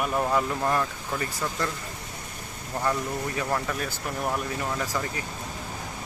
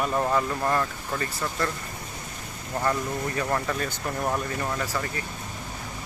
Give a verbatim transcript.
వాళ్ళ వాళ్ళు మా కొలీగ్స్ వస్తారు, వాళ్ళు ఇక వంటలు వేసుకొని వాళ్ళు తిని వండేసరికి